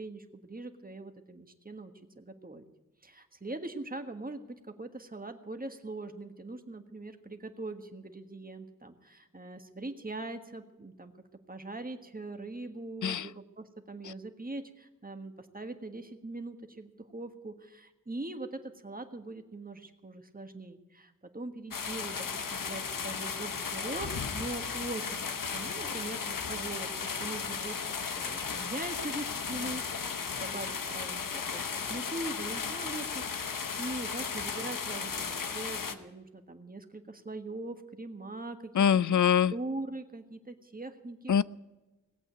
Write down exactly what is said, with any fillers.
денежку ближе к твоей вот этой мечте научиться готовить. Следующим шагом может быть какой-то салат более сложный, где нужно, например, приготовить ингредиенты, там, э, сварить яйца, м, там как-то пожарить э, рыбу, либо просто там ее запечь, эм, поставить на десять минуточек в духовку. И вот этот салат, он будет немножечко уже сложней. Потом перейти, вот, допустим, взять даже больше белок, но очень просто. Ну, например, там сковородку, что нужно будет там яйца десять минут, добавить сразу муку, яйца, и дальше выбирать сразу там, тебе нужно там несколько слоев, крема, какие-то Мгм. текстуры, какие-то техники.